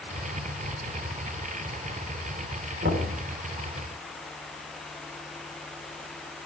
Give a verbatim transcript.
(no speech)